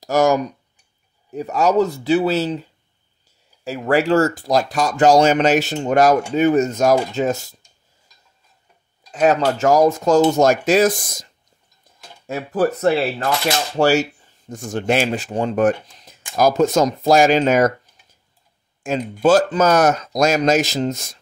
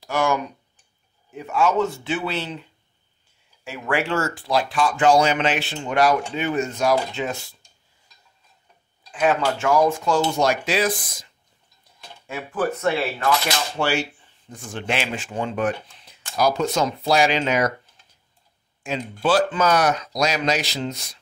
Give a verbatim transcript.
um, if I was doing a regular, like, top jaw lamination, what I would do is I would just have my jaws closed like this and put, say, a knockout plate. This is a damaged one, but I'll put something flat in there and butt my laminations